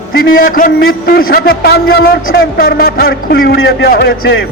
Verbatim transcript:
তিনি এখন মৃত্যুর সাথে পাঞ্জা লড়ছেন, তার মাথার খুলি উড়িয়ে দেওয়া হয়েছে।